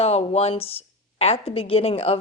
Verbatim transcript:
saw once at the beginning of